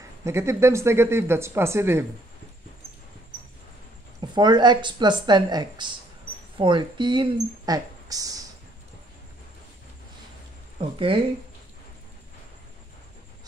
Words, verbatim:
Negative times negative, that's positive. four x plus ten x. fourteen x. Okay?